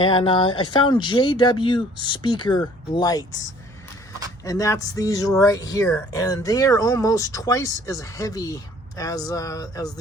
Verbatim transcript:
And uh, I found J W speaker lights, and that's these right here, and they are almost twice as heavy as uh, as the